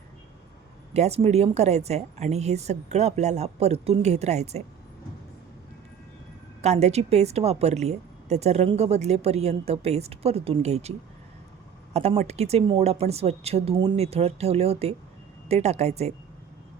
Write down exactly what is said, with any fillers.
Gas medium करायचा आहे आणि हे सगळं आपल्याला परतून घेत राहायचं आहे. कांद्याची पेस्ट वापरली आहे, त्याचा रंग बदलेपर्यंत पेस्ट परतून घ्यायची. आता मटकीचे मोड आपण स्वच्छ धुवून निथळत ठेवले होते ते टाकायचे आहेत.